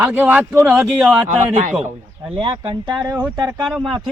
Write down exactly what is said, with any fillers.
હાલ કે વાત કહું ને હવે વાત કરે નહીં કહું એટલે આ કંટાળે હું તરકાનું માથું